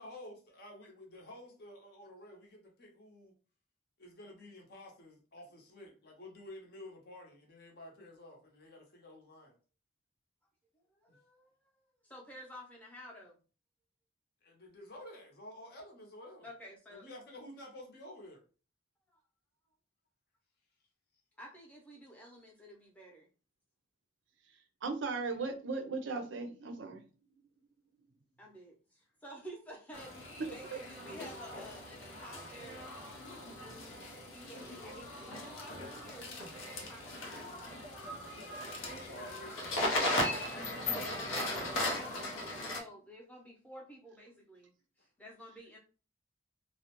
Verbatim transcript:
host, I, with, with the host or, or the ref, we get to pick who is going to be the imposters off the slick. Like, we'll do it in the middle of the party, and then everybody pairs off, and then they got to figure out who's lying. So pairs off in a how, though? And there's zodiacs, or, or elements, or whatever. Okay, so... And we got to figure out who's not supposed to be over there. I think if we do elements, it'll be better. I'm sorry, what, what, what y'all say? I'm sorry. I'm dead. So he said, basically, we have a, an imposter. So there's going to be four people, basically, that's going to be in